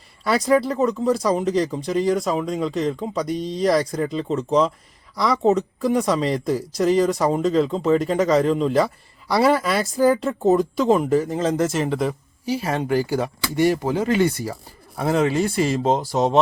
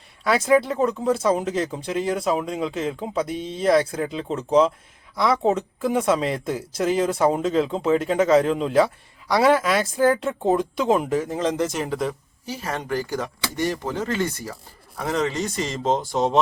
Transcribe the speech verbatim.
ആക്സിലേറ്ററിൽ കൊടുക്കുമ്പോൾ ഒരു സൗണ്ട് കേൾക്കും, ചെറിയൊരു സൗണ്ട് നിങ്ങൾക്ക് കേൾക്കും. പതിയെ ആക്സിലേറ്ററിൽ കൊടുക്കുക. ആ കൊടുക്കുന്ന സമയത്ത് ചെറിയൊരു സൗണ്ട് കേൾക്കും, പേടിക്കേണ്ട കാര്യമൊന്നുമില്ല. അങ്ങനെ ആക്സിലേറ്റർ കൊടുത്തുകൊണ്ട് നിങ്ങൾ എന്താ ചെയ്യേണ്ടത്, ഈ ഹാൻഡ് ബ്രേക്ക് ഇതാ ഇതേപോലെ റിലീസ് ചെയ്യുക. അങ്ങനെ റിലീസ് ചെയ്യുമ്പോൾ സ്വാഭാവിക